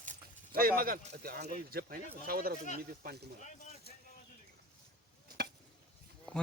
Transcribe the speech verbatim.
अंगावर झेप आहे ना, सावध राहा तुम्ही, मी देत पाणी तुम्हाला.